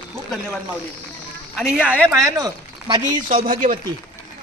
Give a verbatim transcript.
खूप धन्यवाद माऊली. आणि ही आहे बायानो माझी सौभाग्यवती.